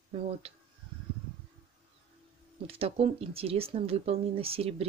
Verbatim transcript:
Вот. Вот в таком интересном выполнено серебре.